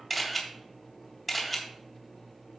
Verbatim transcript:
(no speech)